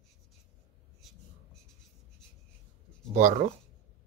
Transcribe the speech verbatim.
borro